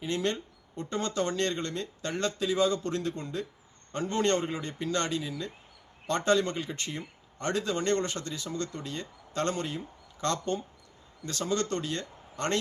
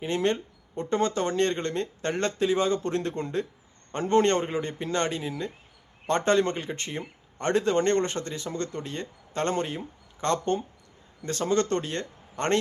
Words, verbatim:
இனிமேல் ஒட்டுமொத்த வன்னியர்களுமே தெள்ளத் தெளிவாக புரிந்து கொண்டு அன்போனி அவர்களுடைய பின்னாடி நின்று பாட்டாளி மக்கள் கட்சியும் அடுத்த வன்னியகுல சத்திரிய சமூகத்துடைய தலைமுறையும் காப்போம். இந்த சமூகத்துடைய அனைத்து